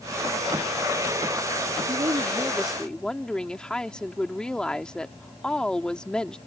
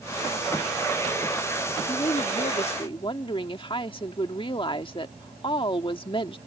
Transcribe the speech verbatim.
He waited nervously, wondering if Hyacinth would realize that all was meant